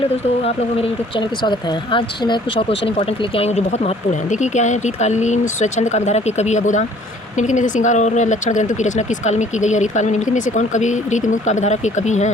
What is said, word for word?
Hello दोस्तों, आप लोगों को मेरे यूट्यूब चैनल पे स्वागत है। आज मैं कुछ और क्वेश्चन इंपॉर्टेंट लेके आई हूँ जो बहुत महत्वपूर्ण है। देखिए क्या है, रीतकालीन स्वच्छंद काव्यधारा के कवि अबोधा निम्नलिखित में से श्रृंगार और लक्षण ग्रंथों की रचना किस काल में की गई है? रीतकाल में निम्नलिखित में से कौन कवि रीतिमुक्त काव्यधारा के कवि हैं?